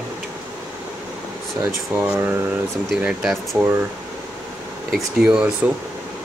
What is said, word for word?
search for something like T A F four X D or so.